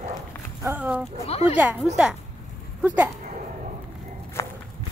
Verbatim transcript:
Uh-oh. Who's that? Who's that? Who's that?